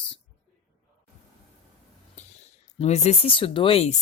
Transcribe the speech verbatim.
No exercício dois,